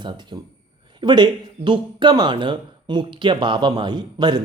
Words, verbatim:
സാധിക്കും. ഇവിടെ ദുഃഖമാണ് മുഖ്യ ഭാവമായി വരുന്നത്.